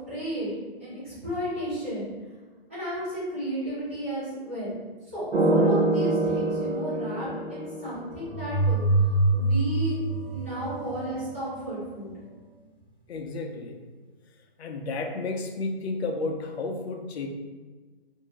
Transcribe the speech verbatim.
trade and exploitation, and I would say creativity as well. So all of these things, you know, wrapped in something that uh, we now call as comfort food. Exactly. And that makes me think about how food change